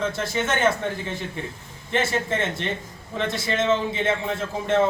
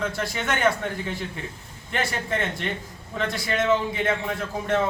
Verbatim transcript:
शेजारी असणारे जे काही शेतकरी, त्या शेतकऱ्यांचे कोणाच्या शेळ्या वाहून गेल्या, कोणाच्या कोंबड्या